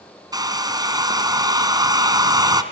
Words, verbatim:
(no speech)